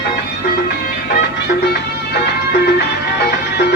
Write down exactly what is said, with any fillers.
(no speech)